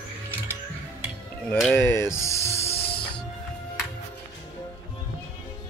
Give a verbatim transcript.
Guys,